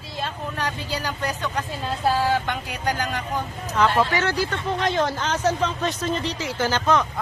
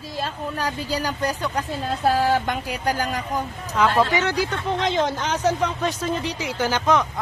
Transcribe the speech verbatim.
Hindi ako nabigyan ng pwesto kasi nasa bangketa lang ako. Apo, pero dito po ngayon, asan po ang pwesto nyo dito? Ito na po.